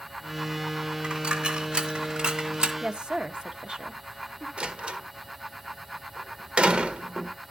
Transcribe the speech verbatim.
Yes, sir, said Fisher.